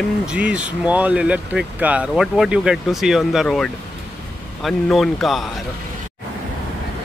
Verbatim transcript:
M G small electric car. What what you get to see on the road? Unknown car.